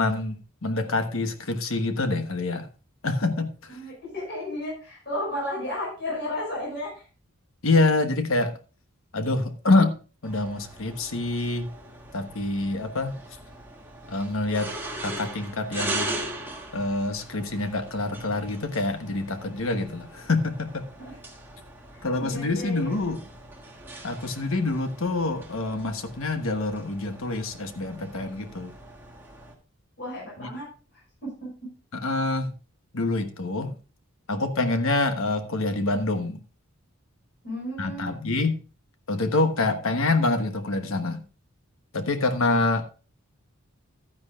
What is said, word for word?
mendekati skripsi gitu deh kali ya. Iya, lo malah di akhir ngerasainnya. Iya, jadi kayak, aduh, udah mau skripsi, tapi apa eh, ngelihat kakak tingkat yang eh, skripsinya gak kelar-kelar gitu, kayak jadi takut juga gitu loh. Kalau aku Iya, sendiri iya, sih iya. dulu, aku sendiri dulu tuh eh, masuknya jalur ujian tulis S B M P T N gitu. Wah, hebat banget. Heeh, dulu itu aku pengennya eh, kuliah di Bandung. Nah, Hmm. tapi waktu itu kayak pengen banget gitu kuliah di sana. Tapi karena